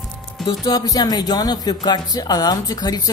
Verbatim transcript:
दोस्तों आप इसे अमेजॉन और फ्लिपकार्ट से आराम से खरीद सकते हैं।